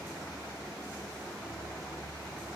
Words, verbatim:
(no speech)